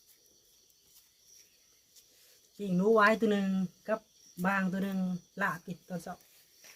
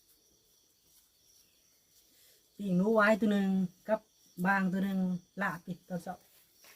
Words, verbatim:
ปิ้งหนูไว้ตัวหนึ่งกับบางตัวหนึ่งลาบกินตอนเช้า